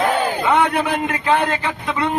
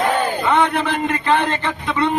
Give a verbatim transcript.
రాజమండ్రి కార్యకర్త బృందం